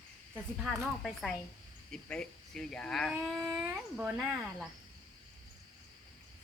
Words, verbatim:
จะสิพาน้องไปใส่สิไปซื้อยาแหมบ่น่าล่ะ